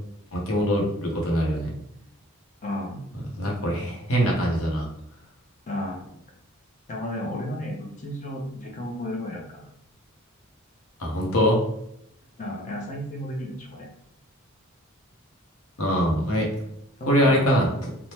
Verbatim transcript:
巻き戻ることになるよね。うん。なんかこれ変な感じだな。うん。いや、まあでも俺はね、どっちにしろ時間を超えるのやるから。あ、本当？うん。いや、再生もできるでしょ、これ。うん。え、これあれかな。